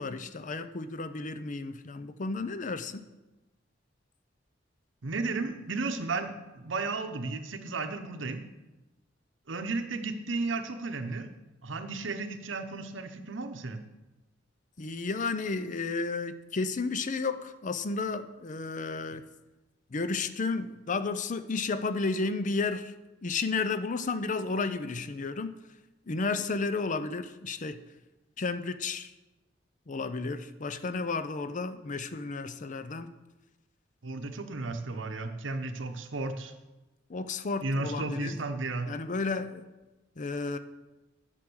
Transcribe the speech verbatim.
var, işte ayak uydurabilir miyim falan, bu konuda ne dersin? Ne derim? Biliyorsun ben bayağı oldu, bir yedi sekiz aydır buradayım. Öncelikle gittiğin yer çok önemli. Hangi şehre gideceğin konusunda bir fikrin var mı senin? Yani e, kesin bir şey yok. Aslında e, görüştüğüm, daha doğrusu iş yapabileceğim bir yer, işi nerede bulursam biraz ora gibi düşünüyorum. Üniversiteleri olabilir, işte Cambridge olabilir. Başka ne vardı orada meşhur üniversitelerden? Burada çok üniversite var ya. Cambridge, Oxford, Oxford University of olabilir. East Anglia. Yani böyle e,